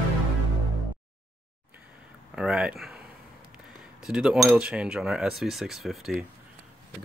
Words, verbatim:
Alright, to do the oil change on our S V six fifty,